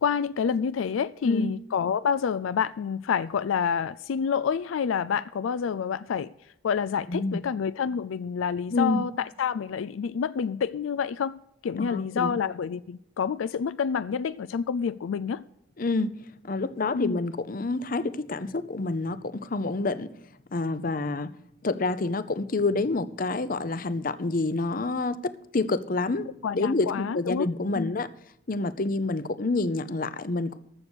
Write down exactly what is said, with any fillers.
Qua những cái lần như thế ấy, thì Ừm. có bao giờ mà bạn, ừm, phải, gọi là, xin lỗi hay là bạn có bao giờ mà bạn phải, gọi là, giải thích với Ừm. cả người thân của mình là lý do Ừm. tại sao mình lại bị bị mất bình tĩnh như vậy không? Kiểu như là, Ờ, lý do thì là bởi vì mình có một cái sự mất cân bằng nhất định ở trong công việc của mình á. Ừm, ờ, lúc đó thì Ừm. mình cũng thấy được cái cảm xúc của mình nó cũng không ổn định, à, và thực ra thì nó cũng chưa đến một cái, gọi là, hành động gì nó tích tiêu cực lắm Quá đến đáng người thân quá, và gia đúng đình không? của mình Ừm. á. Nhưng mà tuy nhiên mình cũng nhìn nhận lại, mình cũng